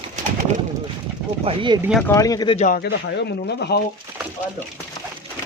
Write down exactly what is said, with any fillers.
ਉਹ ਭਾਈ ਏਡੀਆਂ ਕਾਲੀਆਂ ਕਿਤੇ ਜਾ ਕੇ ਦਿਖਾਇਓ ਮੈਨੂੰ ਨਾ ਦਿਖਾਓ। ਆ ਲਓ